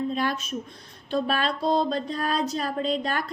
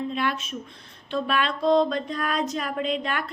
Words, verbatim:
રાખશું। તો બાળકો બધા જ આપણે દાખલા